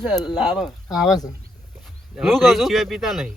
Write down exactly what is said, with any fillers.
લાવો આવે છે હું કહું છું પીતા નહીં